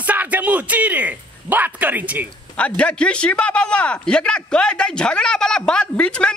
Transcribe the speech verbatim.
सार से मुंह चीरे बात करी थी। देखी शिवा बाबा एकरा कह दे झगड़ा वाला बात बीच में